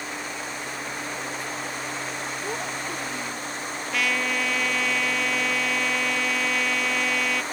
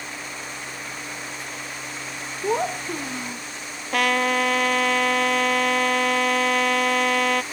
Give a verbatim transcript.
What?